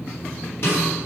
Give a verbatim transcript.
(no speech)